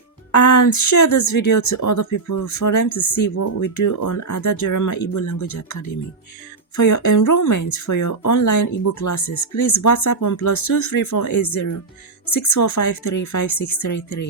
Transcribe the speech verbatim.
and share this video to other people for them to see what we do on Adajorama Igbo Language Academy. For your enrollment for your online Igbo classes, please WhatsApp on plus two three four eight zero six four five three five six three three.